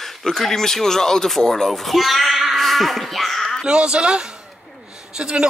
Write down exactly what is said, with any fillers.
Dan kunnen jullie misschien wel zo'n auto veroorloven. Goed? Ja, ja. Luanzella? Zitten we nog